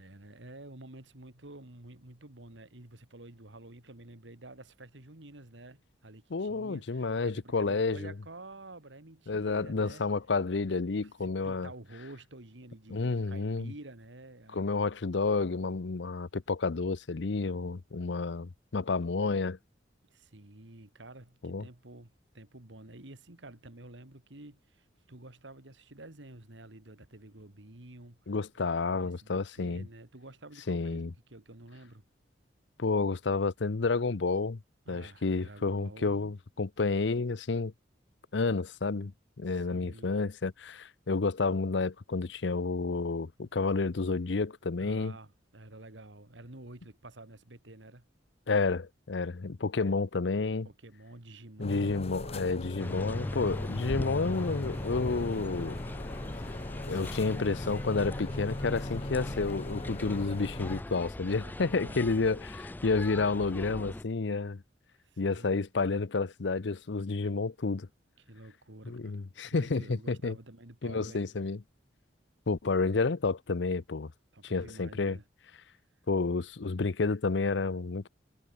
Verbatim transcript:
É, né? É um momento muito, muito, muito bom, né? E você falou aí do Halloween, também lembrei da- das festas juninas, né? Ali que Pô, tinha, demais, de brincava de olha a colégio. cobra, é Exato, mentira, né? dançar uma quadrilha ali, Se comer pintar uma. o rosto todinho ali de, de Uhum. caipira, né? Comer um Ah, hot dog, uma, uma pipoca doce ali, um- uma, uma pamonha. sim, cara, que Pô, tempo, tempo bom, né? E assim, cara, também eu lembro que tu gostava de assistir desenhos, né? Ali da da T V Globinho, do gostava, gostava S B T, sim. né? Tu gostava de qual mesmo? Sim. Que, que, eu- que eu não lembro. Pô, eu gostava bastante do Dragon Ball. Acho Ah, que foi Dragon um que Ball, eu acompanhei, assim, anos, sabe? É, na minha sim. infância. Eu gostava muito na época quando tinha o, o Cavaleiro do Zodíaco também. Ah, era legal. Era no oito que passava no S B T, né? Era? Era, era. Pokémon também. Pokémon, Digimon. Digimon, é, Digimon, pô, Digimon eu, eu, eu tinha a impressão quando era pequeno que era assim que ia ser o, o futuro dos bichinhos virtual, sabia? Que eles ia, ia virar holograma assim, ia, ia sair Sim, espalhando pela cidade os, os Digimon tudo. que loucura, cara. Mas eu gostava também do Power Inocência Ranger. minha. Pô, Power Ranger era top também, pô. Top Tinha demais, sempre. né? Pô, os, os brinquedos também eram muito.